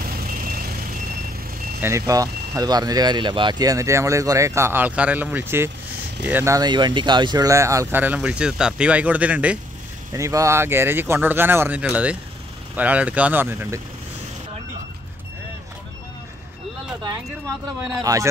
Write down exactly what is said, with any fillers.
ഞാനിപ്പോൾ അത് പറഞ്ഞൊരു കാര്യമില്ല. ബാക്കി എന്നിട്ട് നമ്മൾ കുറേ ആൾക്കാരെല്ലാം വിളിച്ച് എന്താണ് ഈ വണ്ടിക്ക് ആവശ്യമുള്ള ആൾക്കാരെല്ലാം വിളിച്ച് തർട്ടീവ് ആക്കി കൊടുത്തിട്ടുണ്ട്. ഇനിയിപ്പോൾ ആ ഗ്യാരേജിൽ കൊണ്ടുകൊടുക്കാനാണ് പറഞ്ഞിട്ടുള്ളത്. ഒരാളെടുക്കാമെന്ന് പറഞ്ഞിട്ടുണ്ട്.